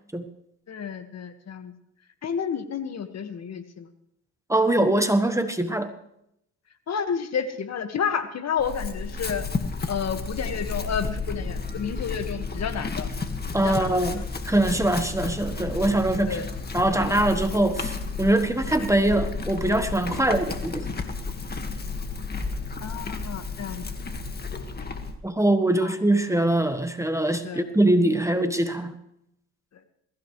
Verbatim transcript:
就对对，这样子。哎，那你那你有学什么乐器吗？哦，我有，我小时候学琵琶的。哦，你是学琵琶的，琵琶琵琶我感觉是，呃，古典乐中，呃，不是古典乐，民族乐中比较难的，比较难呃，的。可能是吧，是的，是的，对，我小时候学琵琶，对，然后长大了之后，我觉得琵琶太悲了，我比较喜欢快乐一点的乐器。啊，这样子，然后我就哇，去学了学了尤对克里里还有吉他。对。